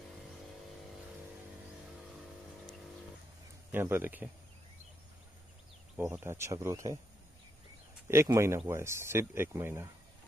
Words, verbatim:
यहाँ पर देखिए बहुत अच्छा ग्रोथ है। एक महीना हुआ है, सिर्फ एक महीना।